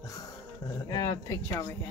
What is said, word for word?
A picture over here.